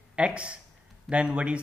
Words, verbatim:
x, then what is